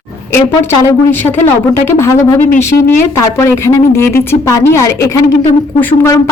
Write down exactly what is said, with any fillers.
এরপর চালের গুঁড়ির সাথে লবণটাকে ভালোভাবে মিশিয়ে নিয়ে তারপর এখানে আমি দিয়ে দিচ্ছি পানি। আর এখানে কিন্তু আমি কুসুম গরম